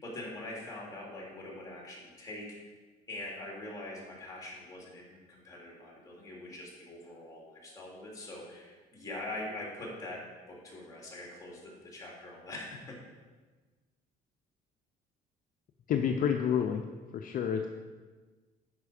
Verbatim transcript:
But then when I found out like what it would actually take, and I realized my passion wasn't in competitive bodybuilding, it was just the overall lifestyle of it. So yeah, I, I put that book to rest. Like I closed the, the chapter on that. Can be pretty grueling for sure. It's